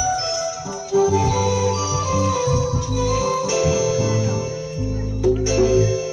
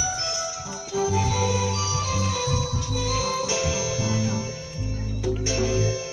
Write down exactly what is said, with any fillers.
(no speech)